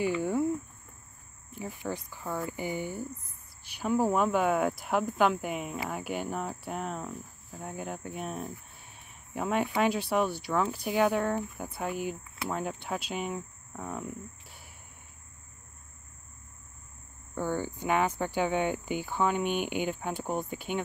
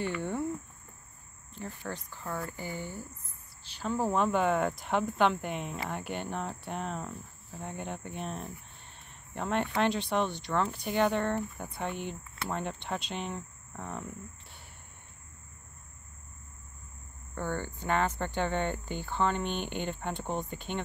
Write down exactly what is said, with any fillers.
Your first card is Chumbawamba, Tub Thumping. I get knocked down, but I get up again. Y'all might find yourselves drunk together. That's how you wind up touching. Um, or it's an aspect of it. The Economy, Eight of Pentacles, the King of